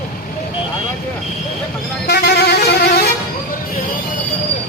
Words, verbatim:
(no speech)